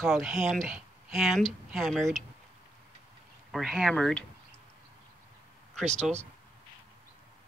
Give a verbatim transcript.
called hand, hand hammered or hammered crystals.